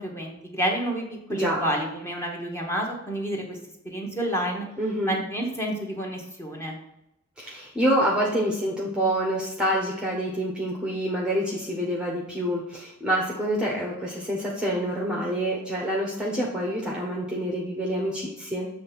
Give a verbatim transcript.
Frequenti, creare nuovi piccoli Già. rituali come una videochiamata o condividere queste esperienze online Mh-mh. mantiene il senso di connessione. Io a volte mi sento un po' nostalgica dei tempi in cui magari ci si vedeva di più, ma secondo te, ehm, questa sensazione è normale? Cioè la nostalgia può aiutare a mantenere vive le amicizie?